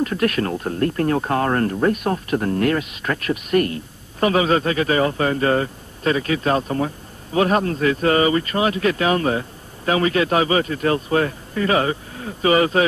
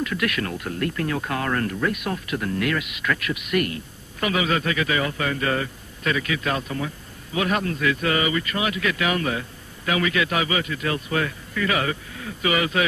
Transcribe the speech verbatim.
traditional to leap in your car and race off to the nearest stretch of sea. Sometimes I take a day off and uh, take the kids out somewhere. What happens is uh, we try to get down there, then we get diverted elsewhere, you know. So I'll say